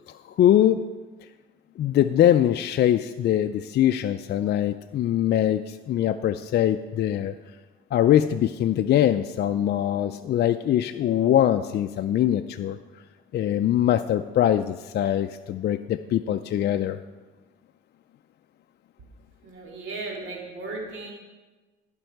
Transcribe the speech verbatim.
Who the depth shapes the decisions and it makes me appreciate the a risk behind the games, almost like each one is a miniature uh, masterpiece decides to bring the people together.